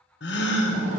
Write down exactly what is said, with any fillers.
(no speech)